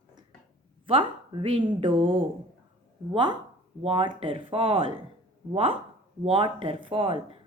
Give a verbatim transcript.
W window. W waterfall. W waterfall.